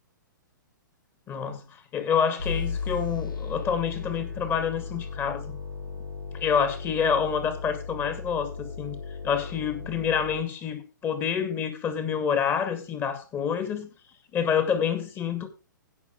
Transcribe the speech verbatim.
Nossa, eu, eu acho que é isso que eu atualmente eu também tô trabalhando assim de casa. Eu acho que é uma das partes que eu mais gosto, assim. Eu acho que, primeiramente, poder meio que fazer meu horário, assim, das coisas. E vai, eu também sinto.